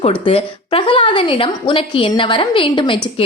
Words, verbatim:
கொடுத்து பிரகலாதனிடம் உனக்கு என்ன வரம் வேண்டும் என்று